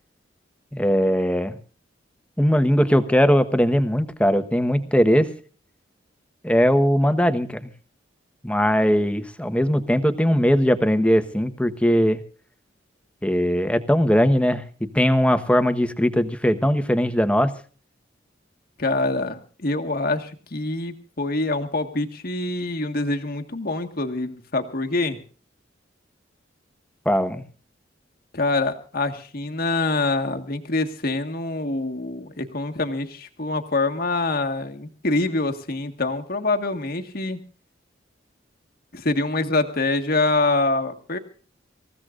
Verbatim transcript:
É, uma língua que eu quero aprender muito, cara, eu tenho muito interesse, é o mandarim, cara. Mas, ao mesmo tempo, eu tenho medo de aprender assim, porque é, é tão grande, né? E tem uma forma de escrita dife- tão diferente da nossa. Cara, eu acho que foi é um palpite e um desejo muito bom, inclusive. Sabe por quê? Falam. Cara, a China vem crescendo economicamente tipo, de uma forma incrível, assim. Então, provavelmente seria uma estratégia